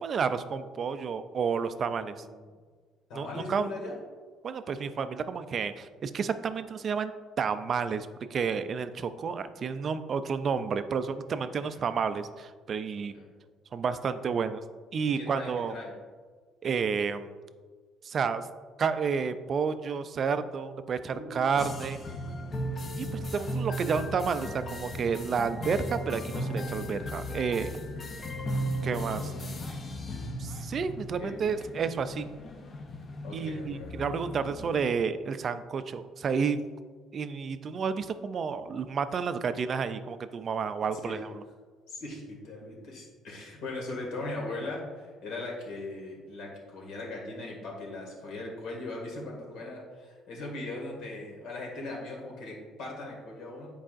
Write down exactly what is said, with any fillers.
Bueno, el arroz con pollo o los tamales. No, ¿Tamales nunca, comen allá? bueno, pues mi familia como que, es que exactamente no se llaman tamales, porque en el Chocó ah, tienen nom- otro nombre, pero son literalmente unos tamales, pero y son bastante buenos. ¿Y Y qué trae? ¿Qué cuando, trae? eh, o sea, ca- eh, pollo, cerdo, le puede echar carne, y pues tenemos lo que llaman tamal, o sea, como que la alberja, pero aquí no se le echa alberja. Eh, ¿qué más? Sí, literalmente es eso así. Ok. Y quería preguntarte sobre el sancocho. O sea, y, y, y tú no has visto cómo matan las gallinas ahí, como que tu mamá o algo, por Sí, ejemplo. sí, literalmente sí. Bueno, sobre todo mi abuela era la que, la que cogía la gallina y papi las cogía el cuello. ¿Has visto cuando cogen a- esos videos donde a la gente le da miedo como que le partan el cuello a uno?